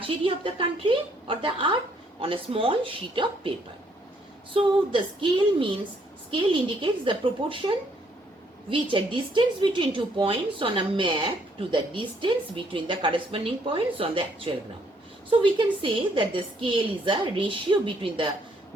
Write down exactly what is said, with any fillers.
tragedy of the country or the art on a small sheet of paper. So the scale means, scale indicates the proportion which a distance between two points on a map to the distance between the corresponding points on the actual ground. So we can say that the scale is a ratio between the